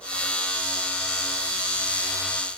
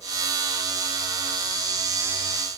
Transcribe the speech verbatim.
(no speech)